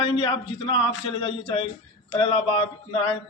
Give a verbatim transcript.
आएंगे आप, जितना आप चले जाइए, चाहे करेला बाग, नारायण